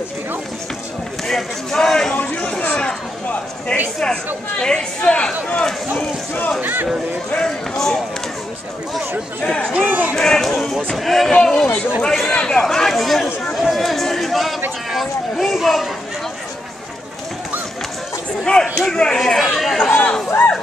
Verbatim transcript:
Stay set. Stay set. Move him, man. Move him. Right hand up. Move him. Good. Good right hand.